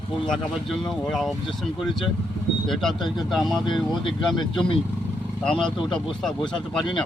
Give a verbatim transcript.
ফুল লাগাবার জন্য ওরা অবজেকশন করেছে। এটা থেকে তো আমাদের ওদের গ্রামের জমি, আমরা তো ওটা বসা বসাতে পারি না।